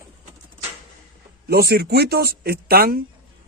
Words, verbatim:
Los circuitos están